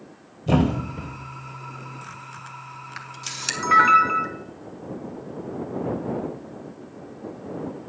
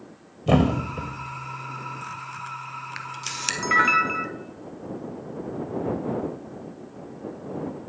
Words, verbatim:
(no speech)